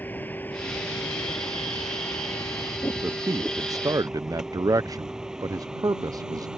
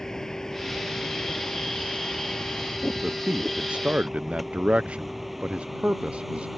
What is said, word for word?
The thief had started in that direction, but his purpose was